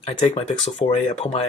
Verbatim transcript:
I take my Pixel four a, I pull my